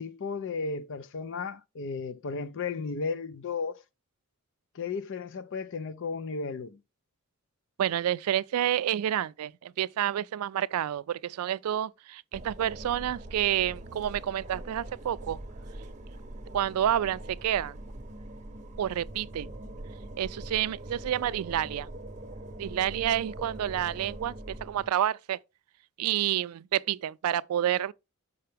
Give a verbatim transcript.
tipo de persona, eh, por ejemplo, el nivel dos, ¿qué diferencia puede tener con un nivel uno? Bueno, la diferencia e- es grande, empieza a veces más marcado, porque son estos, estas personas que, como me comentaste hace poco, cuando hablan se quedan o repiten. Eso se, eso se llama dislalia. Dislalia es cuando la lengua empieza como a trabarse y repiten para poder